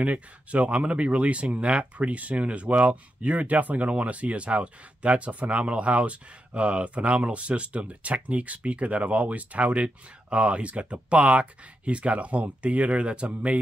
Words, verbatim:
So I'm going to be releasing that pretty soon as well. You're definitely going to want to see his house. That's a phenomenal house, uh, phenomenal system, the Technique speaker that I've always touted. Uh, he's got the Bach. He's got a home theater that's amazing.